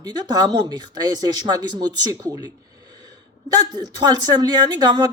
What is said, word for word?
და დამომიხტა ეს ეშმაკის მოციქული და თვალცრემლიანი